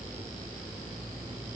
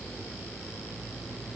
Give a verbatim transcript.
(no speech)